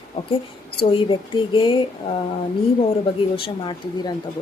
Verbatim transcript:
okay, so ಈ ವ್ಯಕ್ತಿಗೆ ನೀವು ಅವರ ಬಗ್ಗೆ ಯೋಚನೆ ಮಾಡ್ತಿದ್ದೀರಾ ಅಂತ